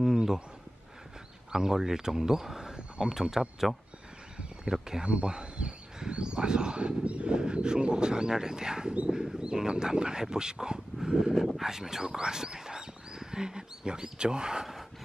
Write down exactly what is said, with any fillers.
손도 안 걸릴 정도? 엄청 짧죠? 이렇게 한번 와서 순국선열에 대한 묵념도 한번 해보시고 하시면 좋을 것 같습니다. 여기 있죠?